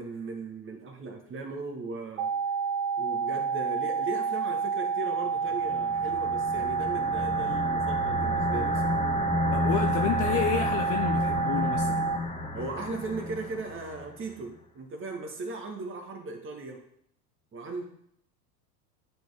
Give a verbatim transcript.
من من احلى افلامه و... وبجد ليه ليه افلام على فكره كتيره برضو تانية حلوه، بس يعني ده من ده ده المفضل بالنسبه لي بصراحه. طب و... طب انت ايه ايه احلى فيلم بتحبه له مثلا؟ هو احلى فيلم كده كده آه تيتو، انت فاهم، بس لا عنده بقى حرب ايطاليا وعنده